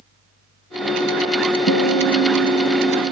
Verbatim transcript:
(no speech)